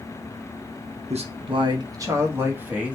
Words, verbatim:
whose lied childlike faith